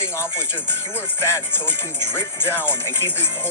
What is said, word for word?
off with just pure fat so it can drip down and keep this whole